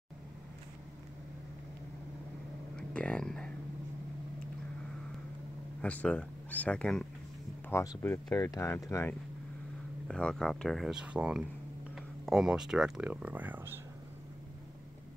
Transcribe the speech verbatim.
Again. That's the second, possibly the third time tonight the helicopter has flown almost directly over my house.